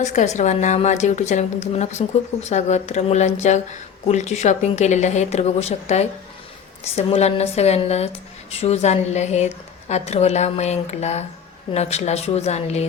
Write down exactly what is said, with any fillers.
नमस्कार सर्वांना, माझ्या यूट्यूब चॅनल तुमचं मनापासून खूप खूप स्वागत। तर मुलांच्या स्कूलची शॉपिंग केलेली आहे। तर बघू शकताय तसं मुलांना सगळ्यांना शूज आणलेले आहेत। अथर्वला, मयंकला, नक्षला शूज आणले।